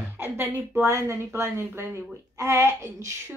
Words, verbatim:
and then you blend, then you blend, then you blend it with air and sugar.